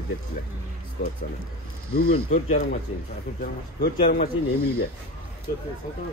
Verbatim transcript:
debdilar situatsiyani. Bugun to'rt yarimgacha, to'rt yarimgacha, to'rt yarimgacha Emilga